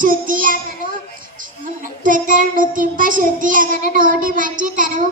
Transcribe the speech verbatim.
శుద్ధియగను పెద్దలను తింప శుద్ధియగను నోటి మంచి తనము